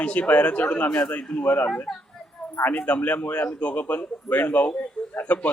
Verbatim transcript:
ऐंशी पायऱ्या चढून आम्ही आता इथून वर आलोय आणि दमल्यामुळे आम्ही दोघं पण बहीण भाऊ आता